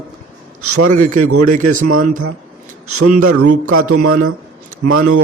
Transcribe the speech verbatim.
स्वर्ग के घोड़े के समान था। सुंदर रूप का तो माना मानो